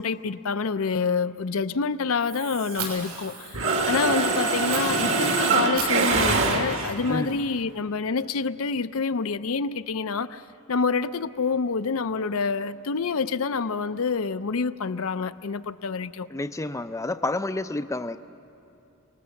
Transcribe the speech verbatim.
இப்டி இருப்பாங்கன்னு ஒரு ஒரு ஜட்ஜ்மெண்டலா தான் நம்ம இருக்கோம். ஆனா வந்து பார்த்தீங்கன்னா, இப்ப இருக்க கால சூழ்நிலையில அது ம். மாதிரி நம்ப நெனச்சுக்கிட்டு இருக்கவே முடியாது. ஏன்னு கேட்டீங்கன்னா, நம்ம ஒரு இடத்துக்கு போகும்போது நம்மளோட துணிய வச்சு தான் நம்ம வந்து முடிவு பண்றாங்க, என்ன பொறுத்தவரைக்கும். நிச்சயமாங்க. அதான் பழமொழியிலேயே சொல்லியிருக்காங்களே.